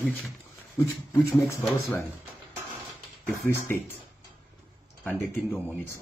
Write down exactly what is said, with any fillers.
which which which makes Barotseland a free state and the kingdom on its own.